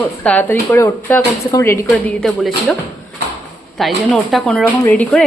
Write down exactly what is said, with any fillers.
তাড়াতাড়ি করে ওরটা কমসে কম রেডি করে দিয়ে দিতে বলেছিল, তাই জন্য ওরটা কোনো রকম রেডি করে